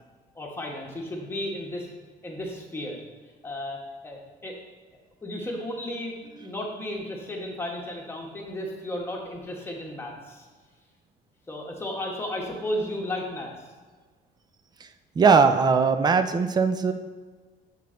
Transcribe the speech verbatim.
or finance. You should be in this in this sphere. Uh, it, you should only not be interested in finance and accounting if you are not interested in maths. So, so also I suppose you like maths. Yeah, uh, maths in sense.